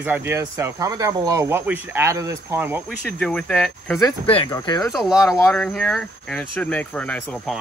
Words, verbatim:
these ideas. So comment down below what we should add to this pond, what we should do with it, because it's big. Okay, there's a lot of water in here and it should make for a nice little pond.